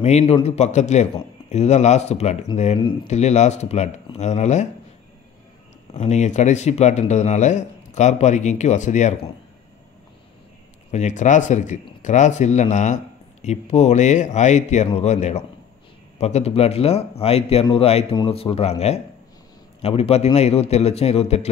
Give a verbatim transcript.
Main road பக்கத்துலேயே இருக்கும். இதுதான் லாஸ்ட்டு பிளாட், இந்த எண்ட்லேயே லாஸ்ட்டு பிளாட். அதனால் நீங்கள் கடைசி பிளாட்டுன்றதுனால கார் பார்க்கிங்க்கு வசதியாக இருக்கும். கொஞ்சம் கிராஸ் இருக்குது. கிராஸ் இல்லைன்னா இப்போவே ஆயிரத்தி இரநூறுவா இந்த இடம். பக்கத்து பிளாட்டில் ஆயிரத்தி இரநூறு ஆயிரத்தி முந்நூறு சொல்கிறாங்க. அப்படி பார்த்திங்கன்னா இருபத்தேழு லட்சம் இருபத்தெட்டு